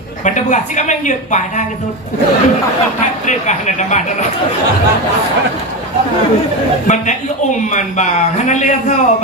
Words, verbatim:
Pada buat sih kami yang pada gitu. Katri kahana dapat lah. Pada i oman bang, hana lihat so.